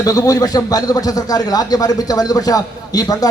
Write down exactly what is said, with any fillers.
ബഹുഭൂരിപക്ഷം വലതുപക്ഷ സർക്കാരുകൾ ആദ്യം ആരംഭിച്ച വലതുപക്ഷ ഈ പങ്കാളി